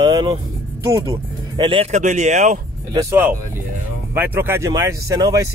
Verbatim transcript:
Tudo. Elétrica do Eliel. Elétrica Pessoal, do Eliel. Vai trocar de marcha, você não vai se